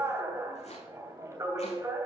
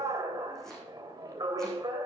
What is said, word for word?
(no speech)